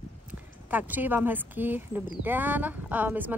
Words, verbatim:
Tak přeji vám hezký dobrý den. My jsme